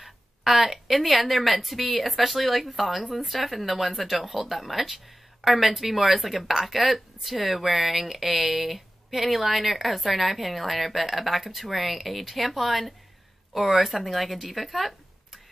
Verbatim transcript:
Uh, in the end, they're meant to be, especially like the thongs and stuff, and the ones that don't hold that much, are meant to be more as like a backup to wearing a panty liner, oh sorry, not a panty liner, but a backup to wearing a tampon or something like a Diva cup.